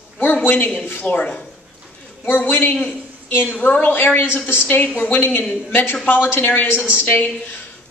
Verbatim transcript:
We're winning in Florida. We're winning in rural areas of the state. We're winning in metropolitan areas of the state.